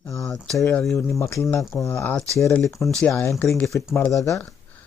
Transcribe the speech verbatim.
ಚೈ ನಿಮ್ಮ ಮಕ್ಕಳನ್ನ ಆ ಚೇರಲ್ಲಿ ಕುಣಿಸಿ ಆ ಆ್ಯಂಕರಿಂಗ್ಗೆ ಫಿಟ್ ಮಾಡಿದಾಗ